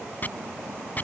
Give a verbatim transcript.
(no speech)